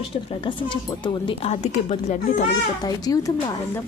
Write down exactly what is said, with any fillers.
ప్రకాశించబోతూ ఉంది. ఆర్థిక ఇబ్బందులన్నీ తొలగిపోతాయి. జీవితంలో ఆనందం